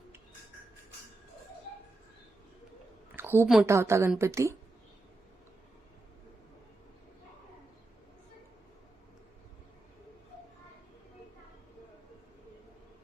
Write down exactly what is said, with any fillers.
खूप मोठा होता गणपती.